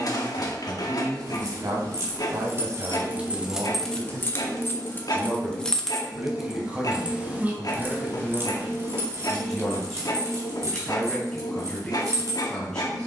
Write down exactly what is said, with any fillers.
Political economy is comparative economics, ideology, which directly contradicts